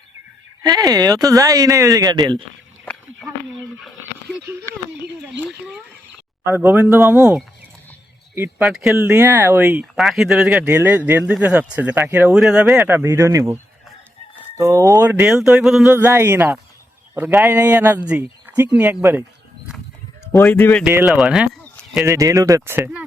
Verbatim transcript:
হ্যাঁ ও তো যাই নাই ওই যে গার্ডেল আর গোবিন্দ মামু ইট পাট খেল দিয়ে ওই পাখিদের ঢেলে ঢেল দিতে চাচ্ছে যে পাখিরা উড়ে যাবে একটা ভিডিও নিব তো ওর ঢেল তো ওই পর্যন্ত যাই না ওর গায়ে নেই এনার্জি ঠিক নি একবারে ওই দিবে ঢেল আবার হ্যাঁ এই যে ঢেল উঠেছে